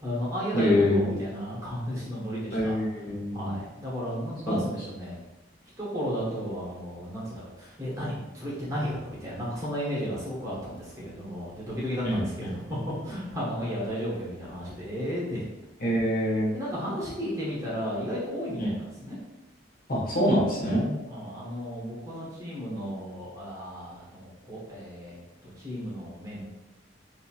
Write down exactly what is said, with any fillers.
あの、ああいうので乗ろうみたいえな感じのノリでしー、た。はい。だから、な、なんつうんでそうなんですね。しょうね。一頃だと、あの、なんつうんだろう。え、何それって何がみたいな、なんかそんなイメージがすごくあったんですけれども、で、ドキドキだっうん、たんですけれどうん。も、あの、いや、大丈夫よ、みたいな話で、えーって。で、えなんか話聞いてみたら、意外と多いみー、うん。たいなんですね。あ、そうなんですね。うん、あの、僕のチームの、あー、あの、こ、えーっと、チームのメン